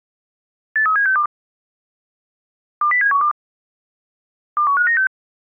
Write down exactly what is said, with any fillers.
(no speech)